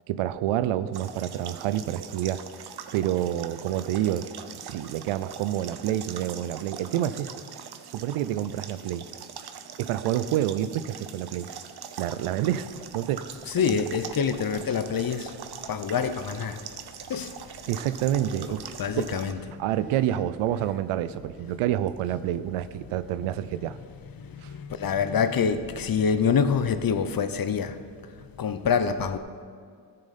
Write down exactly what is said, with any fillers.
que para jugar la uso más para trabajar y para estudiar. Pero, como te digo, si me queda más cómodo la Play, tendría que comer la Play. El tema es esto. Suponete que te compras la Play. Es para jugar un juego. ¿Y después qué haces con la Play? ¿La, la vendés? No sé. Sí, es que literalmente la Play es para jugar y para ganar. Exactamente. Básicamente. A ver, ¿qué harías vos? Vamos a comentar eso, por ejemplo. ¿Qué harías vos con la Play una vez que terminás el G T A? Pues la verdad que si mi único objetivo fue, sería comprarla para jugar